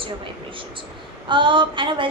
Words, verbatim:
serum vibrations. Uh, and a well